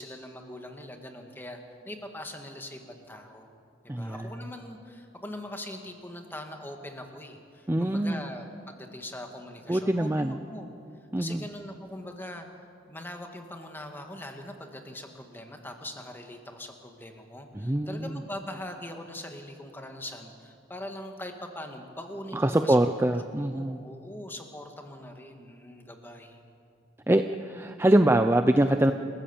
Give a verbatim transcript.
sila ng magulang nila gano'n kaya naipapasa nila sa ibang tao, 'di ba? Ako Ayan. naman ako naman kasi yung tipo ng tao na open ako, eh. Kumbaga Hmm. pagdating sa Buti komunikasyon open naman. ako. Kasi Mhm. gano'n ako kumbaga malawak yung pangunawa ko lalo na pagdating sa problema tapos naka-relate ako sa problema mo. Talagang Hmm. magbabahagi ako ng sarili kong karanasan para lang kahit papaano baunin ko yung Makasuporta, suporta mo. mhm. Oo, suporta mo na rin, mm, gabay. Eh, halimbawa bigyan kita